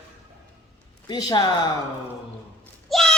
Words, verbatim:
Fish out!